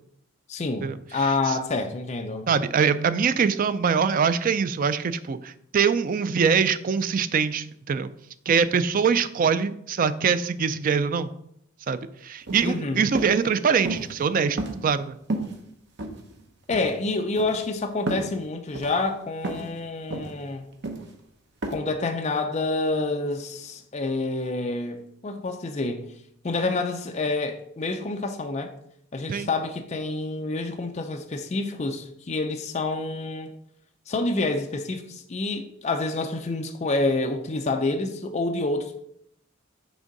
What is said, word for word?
Sim. Ah, certo, entendo. Sabe, a, a minha questão maior, eu acho que é isso. Eu acho que é, tipo, ter um, um viés consistente, entendeu? Que aí a pessoa escolhe se ela quer seguir esse viés ou não, sabe? E um, isso é um viés é transparente, tipo, ser honesto, claro, né? É, e, e eu acho que isso acontece muito já com, com determinadas. É, como é que eu posso dizer? Com determinadas é, meios de comunicação, né? A gente Sim. sabe que tem meios de comunicação específicos que eles são, são de viés específicos e às vezes nós preferimos é, utilizar deles ou de outros